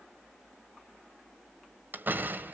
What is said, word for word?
(no speech)